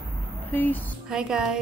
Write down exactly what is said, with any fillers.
Peace. Hi guys.